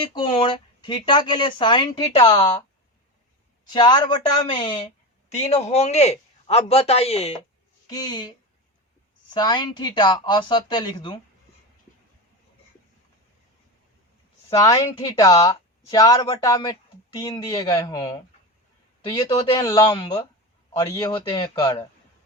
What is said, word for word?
कोण थीटा के लिए साइन थीटा चार बटा में तीन होंगे। अब बताइए कि साइन थीटा असत्य लिख दूं, साइन थीटा चार बटा में तीन दिए गए हों तो ये तो होते हैं लंब और ये होते हैं कर।